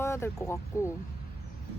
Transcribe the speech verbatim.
써야 될 것 같고